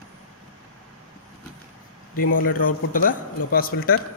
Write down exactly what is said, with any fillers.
Demodulator output to the low pass filter.